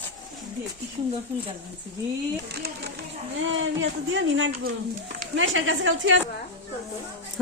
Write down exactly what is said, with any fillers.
কি সুন্দর ফুল গাছ দিচ্ছে জি হ্যাঁ বিয়া তো দিও নি নাকবো মেশার কাছে